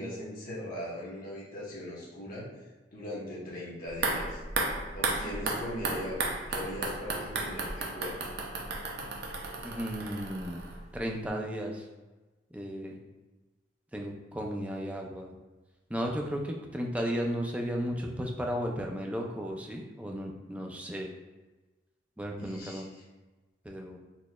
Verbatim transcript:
encerrado en una habitación oscura durante treinta días. ¿Obtienes comida? ¿Qué harías para protegerte fuerte? Mm, treinta días eh, tengo comida y agua. No, yo creo que treinta días no serían muchos pues para volverme loco, ¿o sí? O no, no sé. Bueno, pues nunca me... Pero...